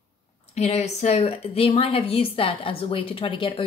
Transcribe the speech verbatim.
You know, so they might have used that as a way to try to get